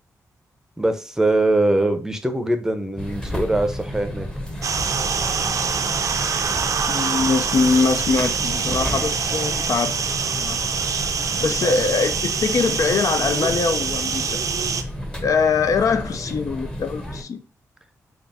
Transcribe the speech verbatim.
بس آه، بيشتكوا جدا من سوء الرعاية الصحية هناك. مش ما سمعتش بصراحة، بس مش عارف. بس آه، تفتكر بعيدا عن ألمانيا وأمريكا، آه، إيه رأيك في الصين واللي بتعمله في الصين؟